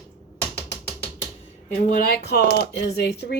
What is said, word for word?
in what I call is a three